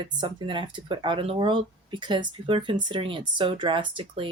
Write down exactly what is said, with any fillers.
it's something that I have to put out in the world because people are considering it so drastically.